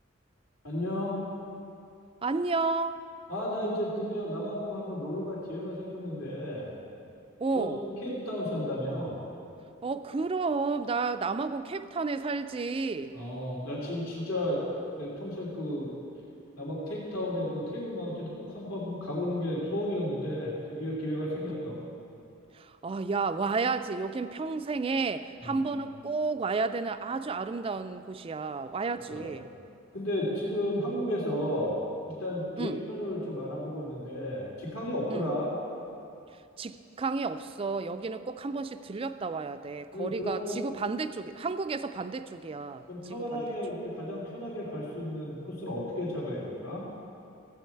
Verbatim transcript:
안녕. 안녕. 아, 나 이제 드디어 나가고 한번 놀러 갈 기회가 생겼는데, 너 어, 케이프타운 산다며? 어, 그럼. 나 남아공 케이프타운에 살지. 어, 나 지금 진짜 내가 평소에 그 남아공 케이프타운에 그 트레이닝 마운틴 꼭 한번 가보는 게 소원이었는데 드디어 기회가 생겼어. 어, 야, 와야지. 여긴 평생에 한 음. 번은 꼭 와야 되는 아주 아름다운 곳이야. 와야지. 근데 지금 한국에서 일단 응, 비행편을 좀 알아보고 있는데 직항이 응. 없더라. 직항이 없어. 여기는 꼭 한 번씩 들렸다 와야 돼. 그, 거리가 지구 그러면 반대쪽이, 한국에서 반대쪽이야. 그럼 지구 편안하게 반대쪽. 이렇게 가장 편하게 갈 수 있는 코스는 어떻게 잡아야 될까?